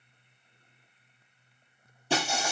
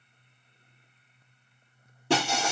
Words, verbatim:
(no speech)